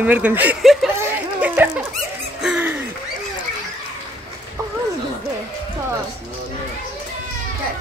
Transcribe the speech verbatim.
Mertem.